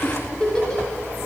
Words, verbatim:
(no speech)